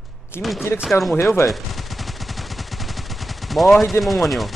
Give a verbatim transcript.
Que mentira que esse cara não morreu, velho. Morre, demônio.